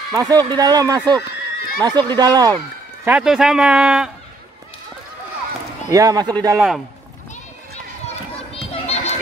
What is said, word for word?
Masuk di dalam, masuk. Masuk di dalam. Satu sama. Ya, masuk di dalam.